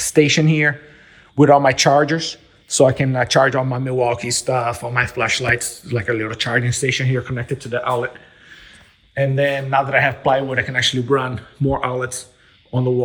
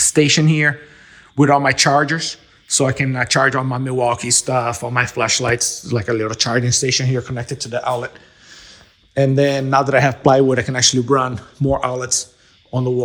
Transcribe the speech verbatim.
station here with all my chargers. So I can uh, charge all my Milwaukee stuff, all my flashlights, like a little charging station here connected to the outlet. And then now that I have plywood, I can actually run more outlets on the wall.